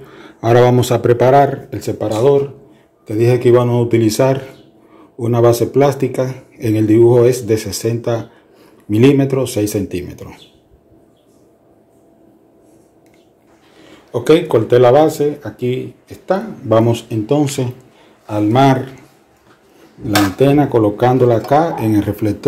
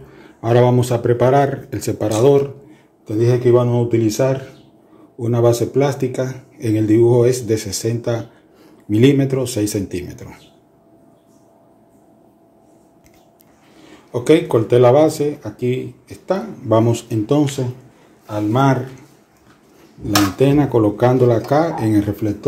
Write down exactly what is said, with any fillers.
Ahora vamos a preparar el separador. Te dije que íbamos a utilizar una base plástica. En el dibujo es de sesenta milímetros, seis centímetros. Ok, corté la base, aquí está. Vamos entonces a armar la antena colocándola acá en el reflector.